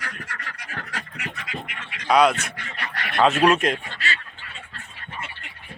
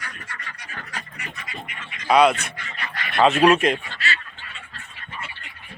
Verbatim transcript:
আজ হাঁসগুলোকে